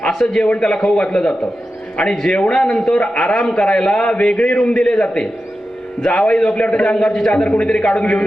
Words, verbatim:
असं जेवण त्याला खाऊ घातलं जातं आणि जेवणानंतर आराम करायला वेगळी रूम दिली जाते. जावई झोपल्यावर त्याच्या अंगाची चादर कोणीतरी काढून घेऊन